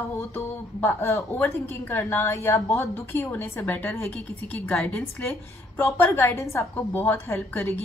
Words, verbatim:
हो तो over thinking करना या बहुत दुखी होने से बेटर है कि किसी की गाइडेंस ले। प्रॉपर गाइडेंस आपको बहुत हेल्प करेगी।